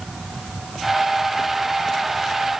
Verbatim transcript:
(no speech)